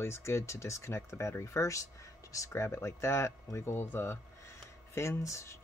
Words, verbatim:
Always good to disconnect the battery first. Just grab it like that, wiggle the fins